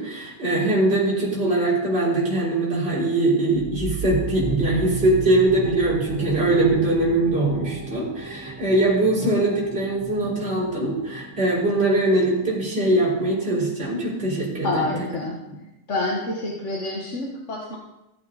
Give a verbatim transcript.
Eee, hem de vücut olarak da ben de kendimi daha iyi, iii, hissetti yani hissedeceğimi de biliyorum çünkü, hani, öyle bir dönemim de olmuştu. Eee, ya, bu söylediklerinizi not aldım. Eee, bunlara yönelik de bir şey yapmaya çalışacağım. Çok teşekkür ederim tekrar. Harika. Ben teşekkür ederim. Şimdi kapatma